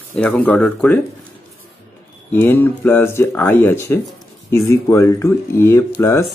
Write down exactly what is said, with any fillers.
এরকম dot dot করে N plus যে আই আছে is equal to A plus